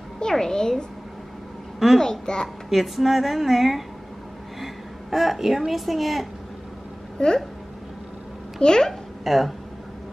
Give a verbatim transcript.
Here it is. Mm. Wake up. It's not in there. Oh, you're missing it. Hmm? Here? Oh.